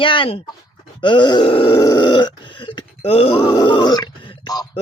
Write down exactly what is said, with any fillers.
Yan. Uh, uh, uh.